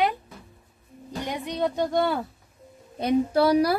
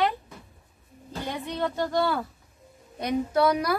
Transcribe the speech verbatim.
Y les digo todo en tono